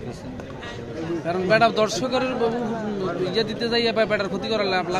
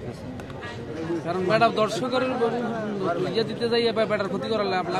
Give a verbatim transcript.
কারণ বেটার দর্শকের ইয়ে দিতে যাই বেটার ক্ষতি করার